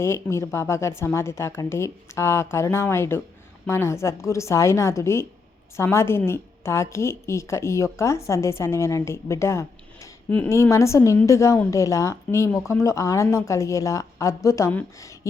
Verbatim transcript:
మీరు బాబాగారి సమాధి తాకండి. ఆ కరుణామయుడు మన సద్గురు సాయినాథుడి సమాధిని తాకి ఈ ఈ యొక్క సందేశాన్ని వినండి. బిడ్డ, నీ మనసు నిండుగా ఉండేలా, నీ ముఖంలో ఆనందం కలిగేలా అద్భుతం